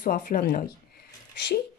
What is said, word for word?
să o aflăm noi. Și